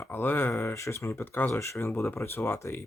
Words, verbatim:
Але щось мені підказує, що він буде працювати і